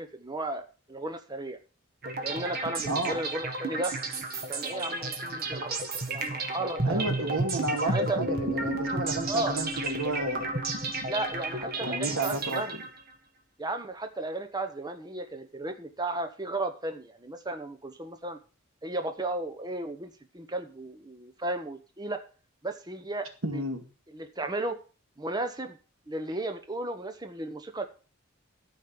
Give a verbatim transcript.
ان هو الغنى السريع، لان انا فعلا بالنسبه لي الغنى السريع ده كان ايه يا عم حرك ايوه تقوم مع بعض حاجه اللي بسمع الاغاني كده اللي هو لا يعني حتى الاغاني بتاعت زمان يا عم، حتى الاغاني بتاعت زمان هي كانت الريتم بتاعها فيه غرض ثاني. يعني مثلا ام كلثوم مثلا هي بطيئه وايه وبين ستين كلب وفاهم وثقيله، بس هي اللي بتعمله مناسب للي هي بتقوله، مناسب للموسيقى